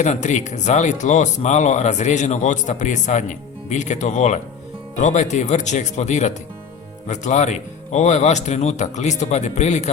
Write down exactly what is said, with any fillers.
Jedan trik, zalit los malo razrijeđenog octa prije sadnje. Biljke to vole. Probajte i vrt će eksplodirati. Vrtlari, ovo je vaš trenutak, listopad je prilika